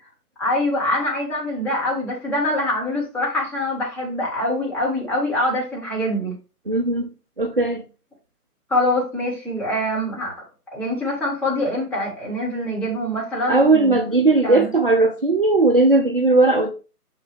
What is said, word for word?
أيوه، أنا عايزة أعمل ده أوي، بس ده أنا اللي هاعمله الصراحة عشان أنا باحب أوي، أوي، أوي أقعد أرسم الحاجات دي. اهم، أوكي. خلاص ماشي، آمم ه يعني أنتِ مثلًا فاضية إمتى ننزل نجيبهم مثلًا أول ما تجيبي و الgift عرّفيني وننزل نجيب الورق وال